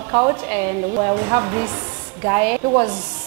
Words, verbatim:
couch, and where we have this guy who was